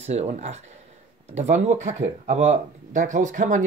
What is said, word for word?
und ach, da war nur Kacke. Aber daraus kann man ja